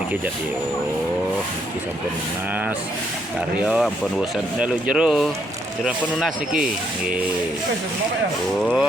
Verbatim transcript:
Iki jadi oh iki sampun lunas karya ampun bosan dalu jero jero ampun lunas iki nggih oh